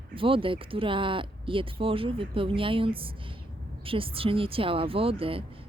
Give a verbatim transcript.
wodę, która je tworzy, wypełniając przestrzenie ciała. Wodę,